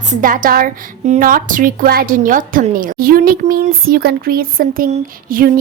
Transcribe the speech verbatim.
that are not required in your thumbnail. Unique means you can create something unique